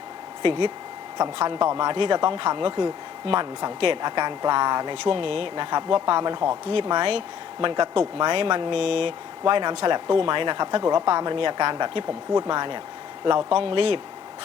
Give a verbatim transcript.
สิ่งที่สำคัญต่อมาที่จะต้องทำก็คือหมั่นสังเกตอาการปลาในช่วงนี้นะครับว่าปลามันห่อคีบไหมมันกระตุกไหมมันมีว่ายน้ำฉลับตู้ไหมนะครับถ้าเกิดว่าปลามันมีอาการแบบที่ผมพูดมาเนี่ยเราต้องรีบ